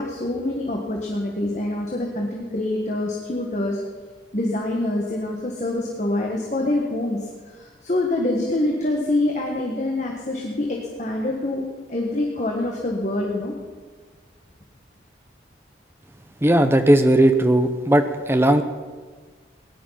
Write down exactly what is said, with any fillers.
so many opportunities, and also the content creators, tutors, designers, and also service providers for their homes. So the digital literacy and internet access should be expanded to every corner of the world, you know. Yeah, that is very true. But along